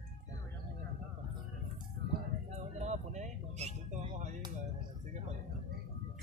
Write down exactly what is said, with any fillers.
¿A dónde la vamos a poner? Nosotros vamos a ir, sigue para allá.